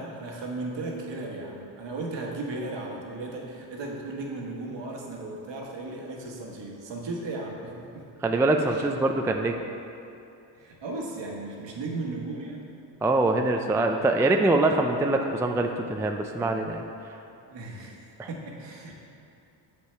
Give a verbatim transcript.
انا خمنت لك هنا يعني، انا قلت هتجيب هنا على طول، لقيتك لقيتك بتقول نجم النجوم وارسنال وبتاع، فايه لي اليكس سانشيز. سانشيز ايه يا عم؟ خلي بالك سانشيز برضو كان نجم. اه بس يعني مش نجم النجوم يعني. اه وهنرسون انت يا ريتني والله خمنت لك حسام غالي في توتنهام، بس ما علينا يعني.